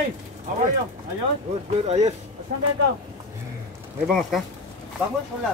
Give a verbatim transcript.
Hey, how are you? Ayos? Good, good, ayos. Saan kayo ikaw? May bangas ka? Bangus, wala.